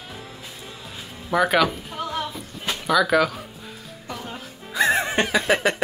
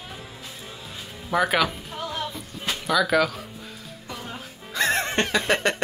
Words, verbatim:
Marco. Hello. Marco. Hello.